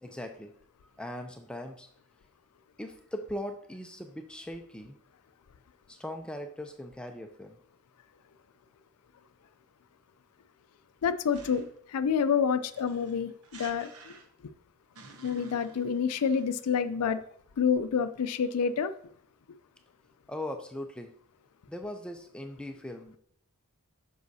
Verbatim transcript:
Exactly. And sometimes, if the plot is a bit shaky, strong characters can carry a film. That's so true. Have you ever watched a movie that movie that you initially disliked but grew to appreciate later? Oh, absolutely. There was this indie film